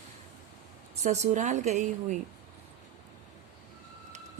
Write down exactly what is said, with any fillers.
ससुराल गई हुई